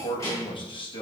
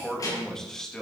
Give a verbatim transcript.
Portland was still